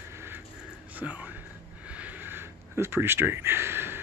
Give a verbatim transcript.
So it's pretty straight.